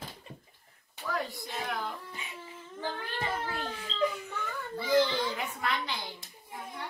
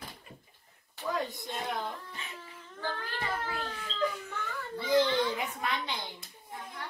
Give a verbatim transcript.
What, Shell? Lorena Reed. Yeah, that's my name. Uh-huh.